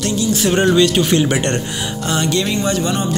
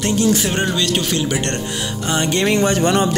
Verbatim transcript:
Thinking several ways to feel better. Uh, gaming was one of them.